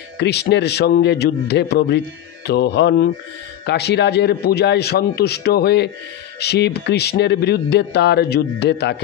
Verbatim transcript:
কৃষ্ণের সঙ্গে যুদ্ধে প্রবৃত্ত হন। কাশীরাজের পূজায় সন্তুষ্ট হয়ে শিব কৃষ্ণের বিরুদ্ধে তার যুদ্ধে তাকে